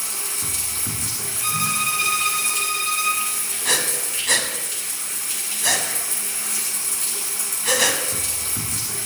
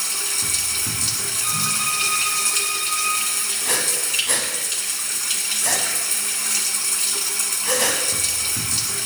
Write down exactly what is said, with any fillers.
(no speech)